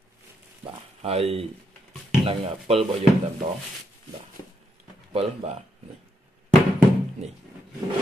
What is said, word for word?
bà hay năng pol bao nhiêu tầm đó bà pol bà nè nè